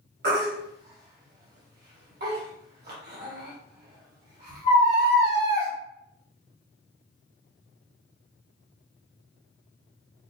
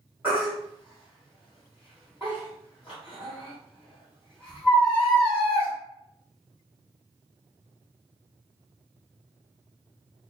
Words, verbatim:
(no speech)